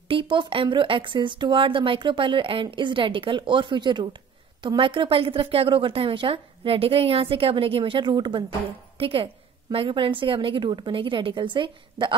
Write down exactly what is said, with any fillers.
Tip of embryo axis toward the micropylar and is radical और future root. तो micropyle की तरफ क्या ग्रो करता है हमेशा, रेडिकल। यहाँ से क्या बनेगी, हमेशा रूट बनती है, ठीक है। माइक्रोपाइल से क्या बनेगी, रूट बनेगी रेडिकल से। द